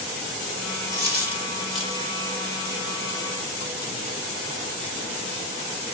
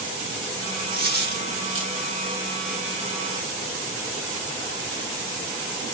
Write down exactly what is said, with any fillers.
(no speech)